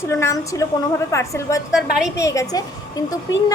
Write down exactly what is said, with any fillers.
ছিল নাম ছিল কোনোভাবে পার্সেল বয় তো তার বাড়ি পেয়ে গেছে, কিন্তু পিন